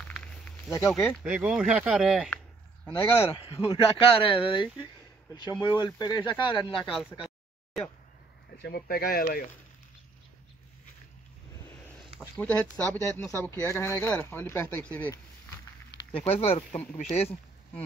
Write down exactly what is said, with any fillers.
Isso aqui é o quê? Pegou um jacaré. Olha aí, galera, um jacaré, né? Aí. Ele chamou eu, ele pegar jacaré na casa, essa casa aqui, ó. Ele chamou eu pegar ela aí, ó. Acho que muita gente sabe, muita gente não sabe o que é, aí, galera. Olha de perto aí pra você ver. Você conhece, galera, que bicho é esse? Hum.